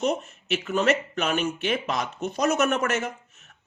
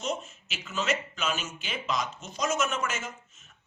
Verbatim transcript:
को economic planning के path को फॉलो करना पड़ेगा।